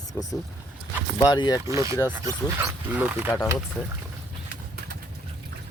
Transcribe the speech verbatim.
কচু বাড়ি এক লতি রাজ কচু লতি কাটা হচ্ছে।